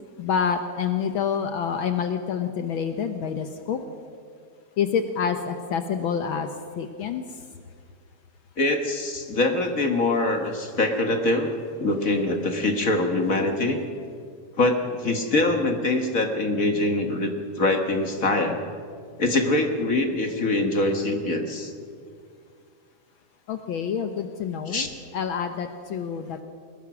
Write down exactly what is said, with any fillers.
but I'm little uh, I'm a little intimidated by the scope. Is it as accessible as Sapiens? It's definitely more speculative, looking at the future of humanity, but he still maintains that engaging lit- writing style. It's a great read if you enjoy Sapiens. Okay, good to know. I'll add that to the